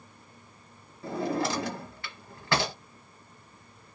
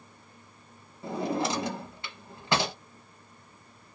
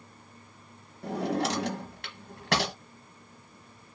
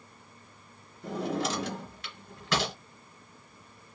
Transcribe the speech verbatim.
(no speech)